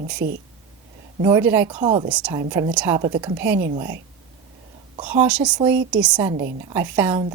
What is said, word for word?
feet. Nor did I call this time from the top of the companionway. Cautiously descending, I found